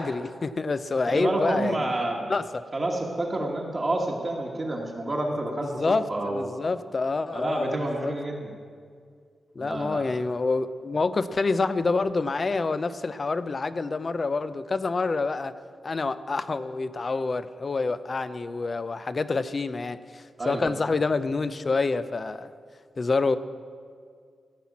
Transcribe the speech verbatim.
اجري بس هو عيب بقى هم يعني ناقصه. خلاص افتكروا ان انت قاصد تعمل كده، مش مجرد انت دخلت بالظبط صدفه او بالظبط اه لا، بتبقى محرجه جدا. لا ما هو يعني هو موقف تاني صاحبي ده برضو معايا، هو نفس الحوار بالعجل ده، مرة برضو كذا مرة بقى انا اوقعه ويتعور، هو يوقعني و- وحاجات غشيمة يعني. بس هو كان ايوه صاحبي ده مجنون شوية فهزاره